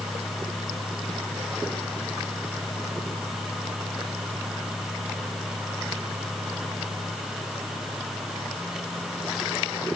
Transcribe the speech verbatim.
(no speech)